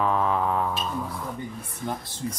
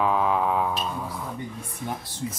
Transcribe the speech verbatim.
Ah, bellissima.